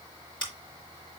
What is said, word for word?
(no speech)